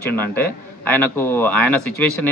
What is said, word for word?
వచ్చిండంటే ఆయనకు ఆయన సిచ్యువేషన్